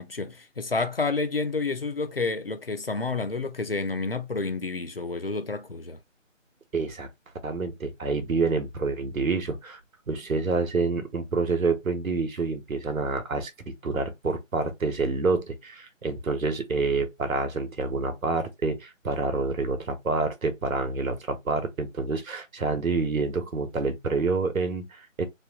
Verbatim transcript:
opción. Estaba acá leyendo y eso es lo que, lo que estamos hablando, es lo que se denomina proindiviso, o eso es otra cosa. Exactamente, ahí viven en proindiviso. Ustedes hacen un proceso de proindiviso y empiezan a, a escriturar por partes el lote. Entonces, eh, para Santiago una parte, para Rodrigo otra parte, para Ángela otra parte. Entonces, se van dividiendo como tal el previo en